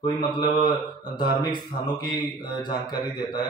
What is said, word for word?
कोई मतलब धार्मिक स्थानों की जानकारी देता है।